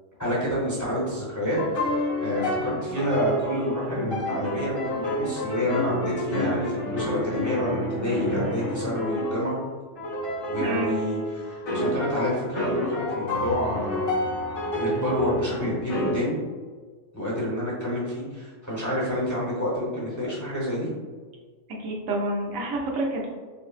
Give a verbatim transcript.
على كده بنستعرض الذكريات، آآ افتكرت فيها كل المراحل التعليمية ممكن بحيث اللي هي اللي أنا عدّيت فيها يعني في المسيرة التعليمية بقى من ابتدائي لإعدادي، ثانوي، الجامعة، ويعني عشان طلعت عليَّ فكرة أول ما خدت الموضوع متبلور بشكل كبير قدّامي، وقادر إن أنا أتكلّم فيه، فمش عارف هل أنتِ عندِك وقت ممكن نتناقش في حاجة زي دي؟ أكيد طبعًا، أحلى فترة كانت